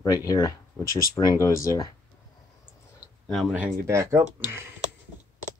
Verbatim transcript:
right here, which your spring goes there. Now I'm going to hang it back up.